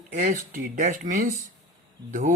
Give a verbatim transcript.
S T, dust means धूल।